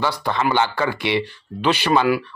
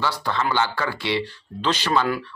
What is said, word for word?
जबरदस्त हमला करके दुश्मन